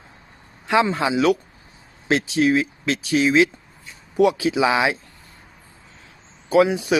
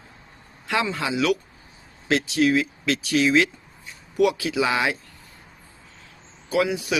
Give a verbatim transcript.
ห้ามหันลุกปิดชีวิตปิดชีวิตพวกคิดร้ายกลสื